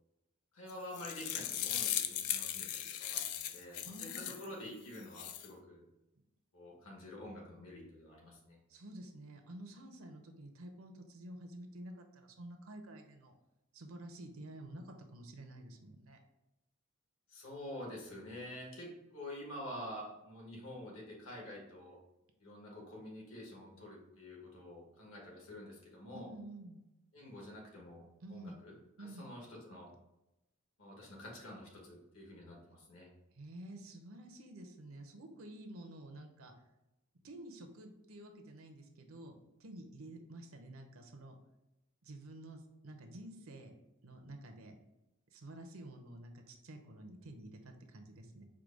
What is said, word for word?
会話はあんまりできないとも音楽で楽しんでるので、そういったところで生きるのはすごくこう感じる音楽のメリットではありますね。そうですね。あのさんさいの時に太鼓の達人を始めていなかったら、そんな海外での素晴らしい出会いもなかったかもしれないですもんね。そうですね。結構今はもう日本を出て海外といろんなこうコミュニケーションを取るっていうことを考えたりするんですけどうんも、うん。言語じゃなくてもうん。音楽うん。がその一つの、まあ、私の価値観の一つっていう風になってますね。へえ、素晴らしいですね。すごくいいものをなんか、手に職っていうわけじゃないんですけど、手に入れましたね。なんかその、自分のなんか人生の中で、素晴らしいものをなんかちっちゃい頃に手に入れたって感じですね。